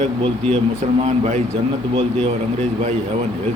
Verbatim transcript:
बोलती है, मुसलमान भाई जन्नत बोलते हैं और अंग्रेज़ भाई हेवन हेल्थ